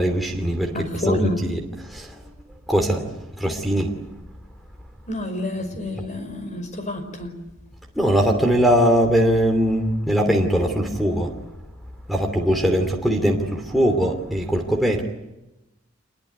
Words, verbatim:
ai vicini perché sono tutti cosa? Crostini? No, il, il sto fatto. No, l'ha fatto nella, nella pentola sul fuoco. L'ha fatto cuocere un sacco di tempo sul fuoco e col coperchio.